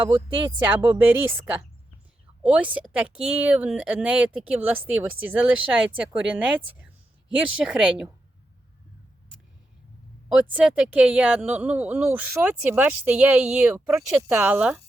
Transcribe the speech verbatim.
Кавутиця або берізка. Ось такі в неї такі властивості. Залишається корінець гірше хреню. Оце таке я ну, ну, ну, в шоці, бачите, я її прочитала.